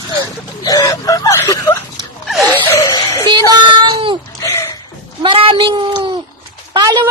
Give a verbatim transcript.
Sino ang maraming